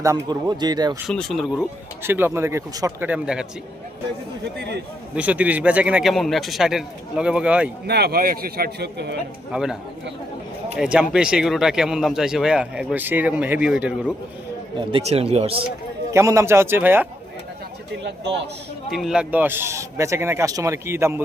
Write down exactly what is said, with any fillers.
দাম করব যে এটা সুন্দর সুন্দর গরু সেগুলো আপনাদেরকে খুব শর্টকাটে আমি দেখাচ্ছি। দুশো তিরিশ বেচা কিনা কেমন? একশো ষাটের লগে বগে হয় না ভাই? একশো ষাট সত্তর হবে না। এই জাম্পে সেই গরুটা কেমন দাম চাইছে ভাইয়া? একবার সেই রকম হেভি ওয়েটের গরু দেখছিলেন ভিউয়ার্স। কেমন দাম চা হচ্ছে ভাইয়া? তিন লাখ দশ। তিন লাখ দশ বেচা কিনা কাস্টমার কি দাম